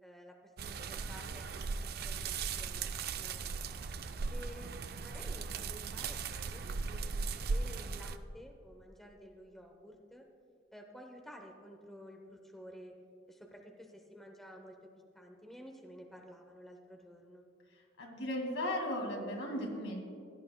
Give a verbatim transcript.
eh, la questione delle carte e magari bere il latte o mangiare dello yogurt eh, può aiutare contro il bruciore, soprattutto se si mangia molto piccante. I miei amici me ne parlavano l'altro giorno. A dire il vero, le bevande come